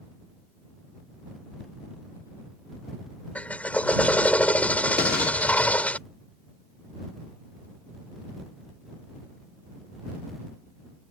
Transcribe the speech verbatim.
(no speech)